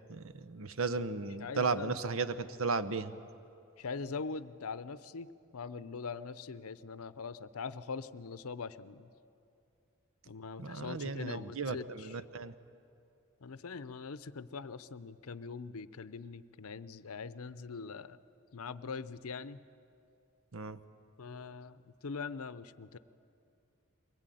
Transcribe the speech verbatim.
مش لازم مش عايز تلعب بنفس الحاجات اللي كنت تلعب بيها. مش عايز ازود على نفسي واعمل لود على نفسي بحيث ان انا خلاص اتعافى خالص من الاصابه عشان ما ما تحصلش عادي كده يعني وما هتجيبك تزيدش. تمرينات تاني. انا فاهم، انا لسه كان في واحد اصلا من كام يوم بيكلمني، كان عايز عايز ننزل آه، معاه برايفت يعني. اه. فقلت له يعني لا مش متاح.